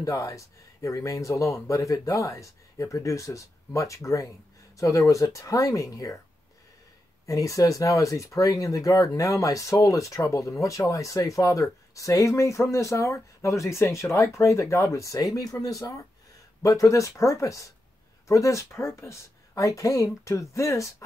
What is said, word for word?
dies, it remains alone. But if it dies, it produces much grain. So there was a timing here. And he says now as he's praying in the garden, now my soul is troubled. And what shall I say? Father, save me from this hour? In other words, he's saying, should I pray that God would save me from this hour? But for this purpose, for this purpose, I came to this